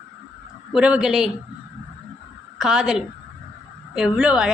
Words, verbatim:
உறவுகளே, காதல் எவ்வளோ அழ